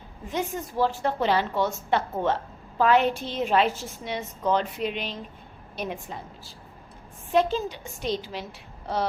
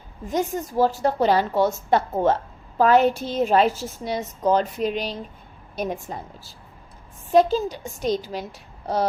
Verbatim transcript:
This is what the Quran calls taqwa, piety, righteousness, God-fearing in its language. Second statement, uh,